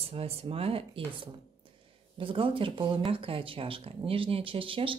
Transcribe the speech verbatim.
Восьмая ислу. Бюстгальтер полумягкая чашка. Нижняя часть чашки